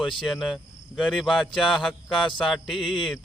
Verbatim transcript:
उपोषण गरिबाच्या हक्कासाठी